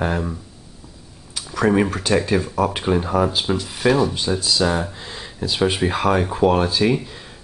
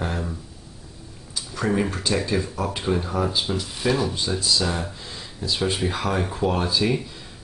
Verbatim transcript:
um, premium protective optical enhancement films. It's uh, it's supposed to be high quality.